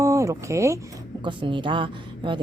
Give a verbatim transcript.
이렇게 묶었습니다.